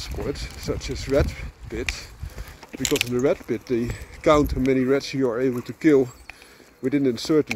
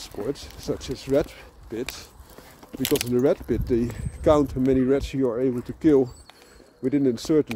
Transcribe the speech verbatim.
squid, such as rat pit. Because in the rat pit they count how many rats you are able to kill within a certain